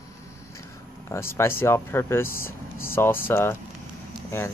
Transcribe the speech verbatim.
uh, spicy all-purpose, salsa, and